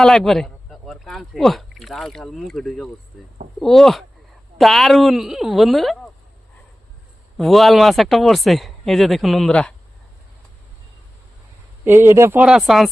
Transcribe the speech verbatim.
একবারে ওর কাম ছে জাল জাল মুখে ঢুকে বসছে ও দারুন বন্ধু বোয়াল মাছ একটা পড়ছে এই যে দেখুন বন্ধুরা এই এটা পড়ার চান্স